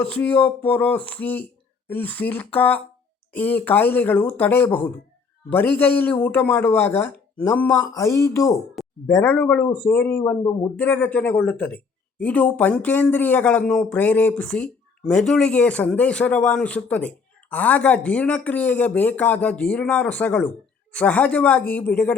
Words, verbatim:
ಓಸ್ಟಿಯೋಪೊರೋಸಿಸ್ನ ಈ ಕಾಯಿಲೆಗಳು ತಡೆಯಬಹುದು. ಬರಿಗೈಯಲ್ಲಿ ಊಟ ಮಾಡುವಾಗ ನಮ್ಮ ಐದು ಬೆರಳುಗಳು ಸೇರಿ ಒಂದು ಮುದ್ರೆ ರಚನೆಗೊಳ್ಳುತ್ತದೆ. ಇದು ಪಂಚೇಂದ್ರಿಯಗಳನ್ನು ಪ್ರೇರೇಪಿಸಿ ಮೆದುಳಿಗೆ ಸಂದೇಶ ರವಾನಿಸುತ್ತದೆ. ಆಗ ಜೀರ್ಣಕ್ರಿಯೆಗೆ ಬೇಕಾದ ಜೀರ್ಣರಸಗಳು ಸಹಜವಾಗಿ ಬಿಡುಗಡೆ